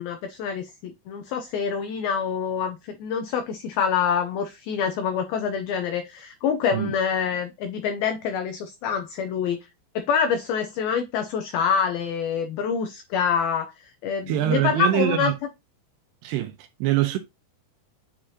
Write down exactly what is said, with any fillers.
una persona che si, non so se eroina o anfe- non so che si fa la morfina, insomma qualcosa del genere. Comunque è, un, Mm. eh, è dipendente dalle sostanze lui. E poi è una persona estremamente asociale, brusca. Eh, Sì, ne allora io parlavo con nel, un'altra. sì, nello studio